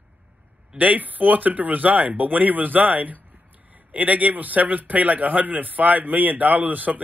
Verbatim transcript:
they forced him to resign. But when he resigned, and they gave him severance pay like one hundred five million dollars or something.